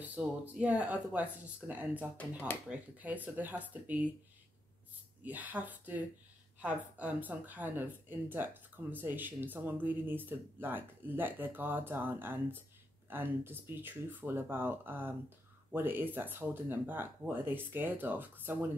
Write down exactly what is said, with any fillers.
Swords. Yeah, otherwise it's just going to end up in heartbreak. Okay, so there has to be, you have to have um some kind of in-depth conversation. Someone really needs to like let their guard down and and just be truthful about um what it is that's holding them back. What are they scared of? Because someone